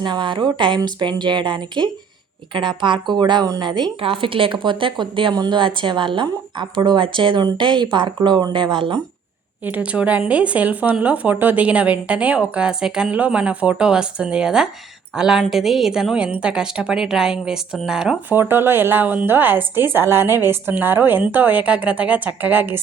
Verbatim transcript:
వారు time spend చేయడానికి ఇక్కడ పార్క్ కూడా ఉన్నది. ట్రాఫిక్ లేకపోతే కొద్దిగా ముందు వచ్చేవాళ్ళం, అప్పుడు వచ్చేది ఉంటే ఈ పార్క్లో ఉండేవాళ్ళం. ఇటు చూడండి, సెల్ ఫోన్లో ఫోటో దిగిన వెంటనే ఒక సెకండ్లో మన ఫోటో వస్తుంది కదా, అలాంటిది ఇతను ఎంత కష్టపడి డ్రాయింగ్ వేస్తున్నారో. ఫోటోలో ఎలా ఉందో యాజ్ ఇట్ ఈజ్ అలానే వేస్తున్నారు. ఎంతో ఏకాగ్రతగా చక్కగా గీస్తున్నారు.